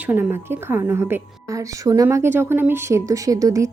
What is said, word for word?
সোনামাকে খাওয়ানো হবে। আর সোনামাকে যখন আমি সেদ্ধ সেদ্ধ দিচ্ছি